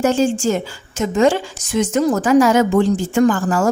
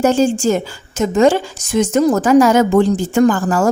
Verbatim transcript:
дәлелде түбір сөздің одан әрі бөлінбейтін мағыналы